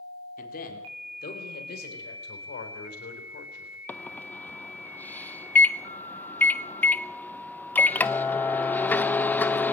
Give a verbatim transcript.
And then, though he had visited her, so far there is no departure.